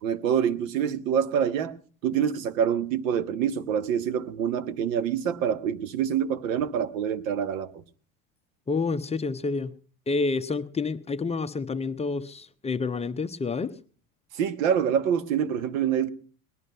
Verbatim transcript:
con Ecuador. Inclusive si tú vas para allá, tú tienes que sacar un tipo de permiso, por así decirlo, como una pequeña visa, para, inclusive siendo ecuatoriano, para poder entrar a Galápagos. Oh, en serio, en serio. Eh, son, tienen, ¿hay como asentamientos eh, permanentes, ciudades? Sí, claro, Galápagos tiene, por ejemplo, una isla